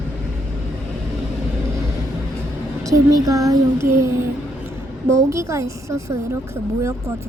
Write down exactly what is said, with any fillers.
개미가 여기에 먹이가 있어서 이렇게 모였거든요.